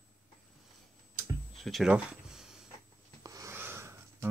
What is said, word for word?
Switch it off.